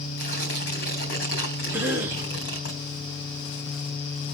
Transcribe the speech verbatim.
(no speech)